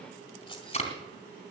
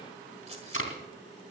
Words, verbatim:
(no speech)